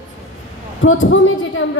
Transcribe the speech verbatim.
প্রথমে যেটা আমরা